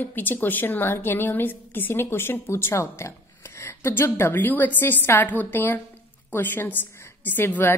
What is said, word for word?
पीछे question mark यानी हमें किसी ने क्वेश्चन पूछा होता है। तो जो डब्ल्यू एच से स्टार्ट होते हैं क्वेश्चंस, जैसे